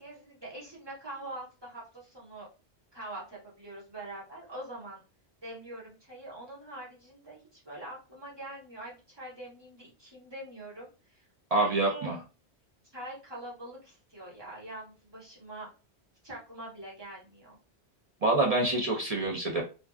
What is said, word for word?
Kesinlikle. Eşimle kahvaltıda hafta sonu kahvaltı yapabiliyoruz beraber. O zaman demliyorum çayı. Onun haricinde hiç böyle aklıma gelmiyor. Ay bir çay demleyeyim de içeyim demiyorum. Abi Bence yapma. çay kalabalık istiyor ya. Yalnız başıma hiç aklıma bile gelmiyor. Valla ben şeyi çok seviyorum Sedef.